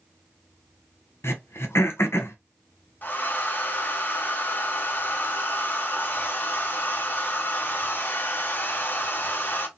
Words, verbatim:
(no speech)